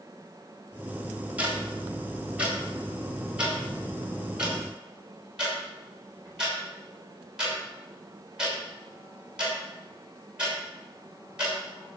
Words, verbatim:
(no speech)